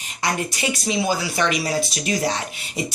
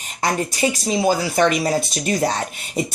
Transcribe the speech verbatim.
And it takes me more than thirty minutes to do that. It